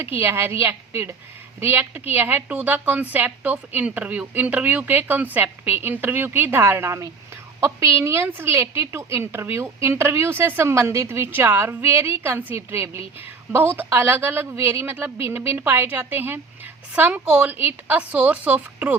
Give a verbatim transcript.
किया है, reacted react किया है to the concept of interview, interview के कॉन्सेप्ट पे, इंटरव्यू की धारणा में। Opinions related to interview, interview से संबंधित विचार वेरी कंसिडरेबली, बहुत अलग अलग, वेरी मतलब भिन्न भिन्न पाए जाते हैं। सम call it a source of truth,